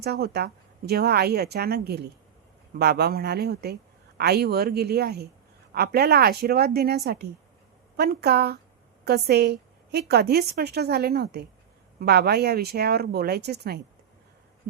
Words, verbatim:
होता जेव्हा आई अचानक गेली. बाबा म्हणाले होते, आई वर गेली आहे आपल्याला आशीर्वाद देण्यासाठी. पण का, कसे हे कधीच स्पष्ट झाले नव्हते. बाबा या विषयावर बोलायचेच नाहीत.